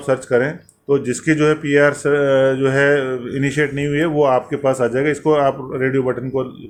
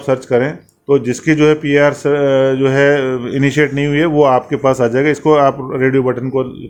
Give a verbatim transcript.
Search करें तो जिसकी जो है पी आर जो है इनिशिएट नहीं हुई है वो आपके पास आ जाएगा। इसको आप रेडियो बटन को